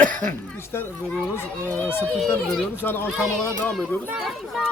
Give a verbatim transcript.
işler veriyoruz, e, sprintler veriyoruz. Yani antrenmanlara devam ediyoruz.